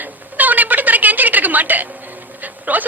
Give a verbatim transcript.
நான் உன்னை இப்படி தர கெஞ்சிக்கிட்டு இருக்க மாட்டேன். ரோசா